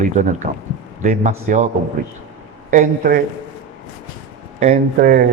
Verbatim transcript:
en el campo, demasiado conflicto entre, entre